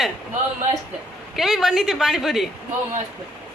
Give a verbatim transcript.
બહુ મસ્ત. કેવી બની હતી પાણીપુરી? બહુ મસ્ત.